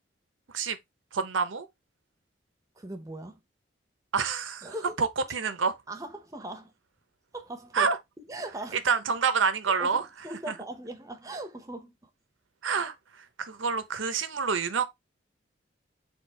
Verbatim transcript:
혹시 벚나무? 그게 뭐야? 벚꽃 피는 거. 아, 아파. 아파. 일단 정답은 아닌 걸로. 아니야. 어. 그걸로 그 식물로 유명?